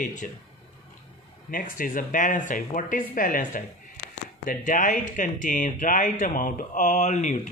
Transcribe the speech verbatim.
nature. Next is a balanced diet. What is balanced diet? The diet contains right amount of all nutrients.